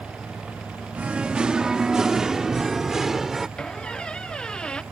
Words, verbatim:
(no speech)